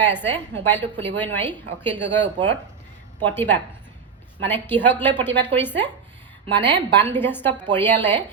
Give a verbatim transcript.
আছে মোবাইলটো খুলিবই নোৱাৰি অখিল গগৈৰ ওপৰত প্ৰতিবাদ মানে কিহক লৈ প্ৰতিবাদ কৰিছে মানে বান বিধ্বস্ত পৰিয়ালে